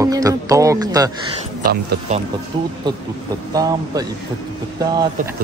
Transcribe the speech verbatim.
то-то, то-то, там-то, там-то, тут-то, тут-то, там-то, и то-то, то-то,